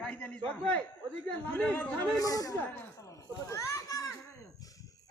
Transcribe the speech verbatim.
ওদিকে